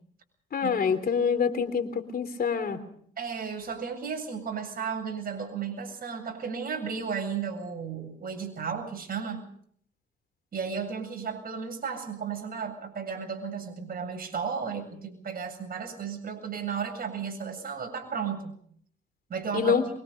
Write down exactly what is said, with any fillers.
Ah, então ainda tem tempo para pensar. É, eu só tenho que, assim, começar a organizar a documentação, tá? Porque nem abriu ainda o, o edital, que chama. E aí eu tenho que já, pelo menos, estar, assim, começando a, a pegar minha documentação. Tenho que pegar meu histórico, tenho que pegar, assim, várias coisas para eu poder, na hora que abrir a seleção, eu estar pronto. Vai ter E uma prova não,